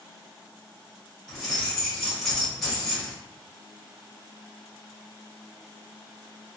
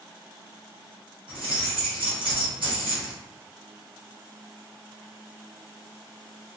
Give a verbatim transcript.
(no speech)